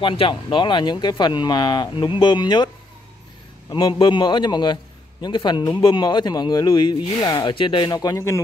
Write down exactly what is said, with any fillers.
Quan trọng đó là những cái phần mà núm bơm nhớt, bơm mỡ nha mọi người. Những cái phần núm bơm mỡ thì mọi người lưu ý, ý là ở trên đây nó có những cái núm